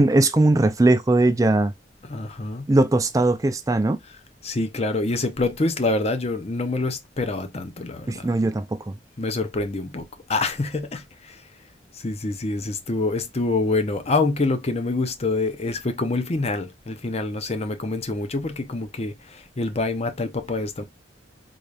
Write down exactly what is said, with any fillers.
Es como un reflejo de ella, Ajá. lo tostado que está, ¿no? Sí, claro. Y ese plot twist, la verdad, yo no me lo esperaba tanto, la Uy, verdad. no, yo tampoco. Me sorprendió un poco. Ah. Sí, sí, sí, ese estuvo, estuvo bueno. Aunque lo que no me gustó de, es, fue como el final. El final, no sé, no me convenció mucho porque como que el va y mata al papá de esta